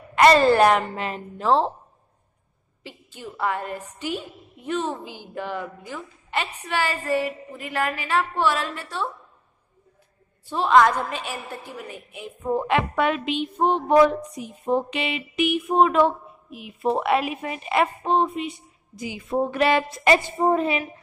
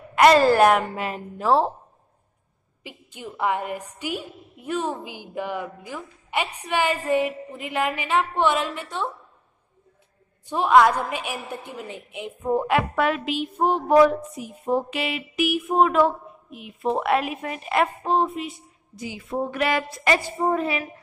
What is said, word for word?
L M N O, P Q R S T, U V W, X Y Z। पूरी learn है ना आपको oral में। तो सो so, आज हमने एन तक की बनाई। A for apple, B for ball, C for cat, D for dog, E for elephant, F for fish, G for grapes, H for hen,